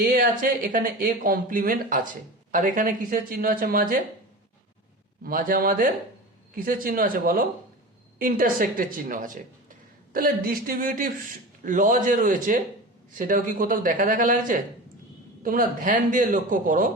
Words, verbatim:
এ আছে, এখানে এ কমপ্লিমেন্ট আছে, আর এখানে কিসের চিহ্ন আছে মাঝে? মাঝে আমাদের কিসের চিহ্ন আছে বলো? ইন্টারসেক্টের চিহ্ন আছে। তাহলে ডিস্ট্রিবিউটিভ ল যে রয়েছে সেটাও কি কোথাও দেখা দেখা লাগছে? তোমরা ধ্যান দিয়ে লক্ষ্য করো